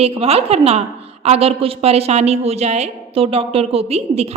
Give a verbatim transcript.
देखभाल करना। अगर कुछ परेशानी हो जाए तो डॉक्टर को भी दिखा